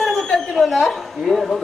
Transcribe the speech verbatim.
ಗೊತ್ತಾಗ್ತಿಲ್ವಲ್ಲ